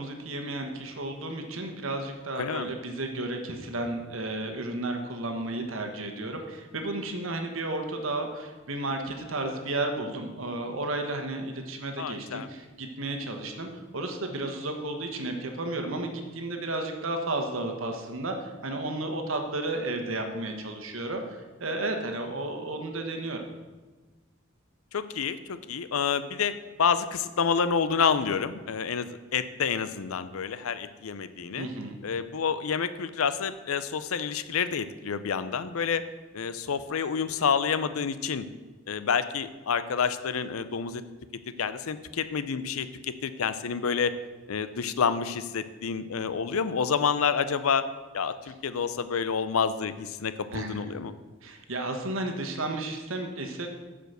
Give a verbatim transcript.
eti yemeyen kişi olduğum için birazcık daha Öyle mi? böyle bize göre kesilen eee, ürünler kullanmayı tercih ediyorum. Ve bunun için de hani bir Ortadoğu bir marketi tarzı bir yer buldum. Eee, orayla hani iletişime de A, geçtim. güzel. Gitmeye çalıştım. Orası da biraz uzak olduğu için hep yapamıyorum ama gittiğimde birazcık daha fazla alıp aslında hani onunla o tatları evde yapmaya çalışıyorum. Eee, evet hani o, onu da deniyorum. Çok iyi, çok iyi. Aaa, bir de bazı kısıtlamaların olduğunu anlıyorum. Eee, en azı ette en azından böyle her eti Hı yemediğini. hı. Eee, bu yemek kültürü aslında, eee, sosyal ilişkileri de etkiliyor bir yandan. Böyle, eee, sofraya uyum sağlayamadığın için, eee, belki arkadaşların, eee, domuz eti tüketirken de senin tüketmediğin bir şeyi tüketirken senin böyle, eee, dışlanmış hissettiğin, eee, oluyor mu? O zamanlar acaba, "Ya, Türkiye'de olsa böyle olmazdı." hissine kapıldığın oluyor mu? Ya, aslında, hani, dışlanmış hissem hisset